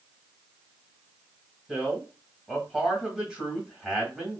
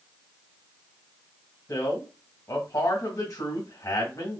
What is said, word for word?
Still, a part of the truth had been